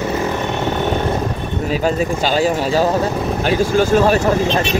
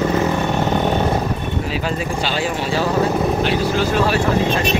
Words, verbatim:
এই পাশে দেখুন চালাই যাওয়া মজাও হবে আর একটু স্লো স্লো ভাবে সব দিকে আসছি